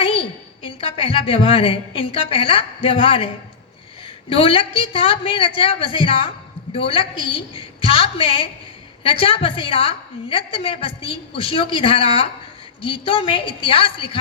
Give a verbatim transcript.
नहीं, इनका पहला व्यवहार है, इनका पहला व्यवहार है। ढोलक की थाप में रचा बसेरा, ढोलक की थाप में रचा बसेरा, नृत्य में बसती खुशियों की धारा, गीतों में इतिहास लिखा।